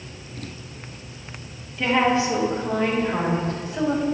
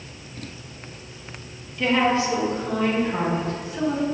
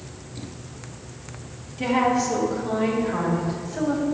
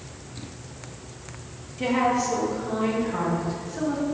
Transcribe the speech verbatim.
To have so kind-hearted, so